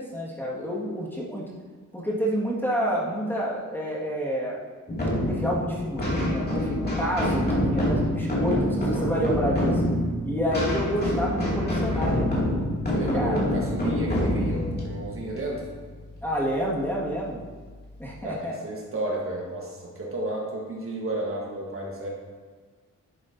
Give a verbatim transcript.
Interessante, cara. Eu curti muito, porque teve muita, muita, é, é, teve algo de figurinha, teve caso, teve biscoito, não sei se você vai lembrar disso. E aí eu gostava de colecionar. Cara, a subia que eu vi, o vinho dentro? Ah, lembro, lembro, lembro. Essa é a história, velho. Nossa, que eu tô lá, eu pedi Guaraná pro meu pai, não sei.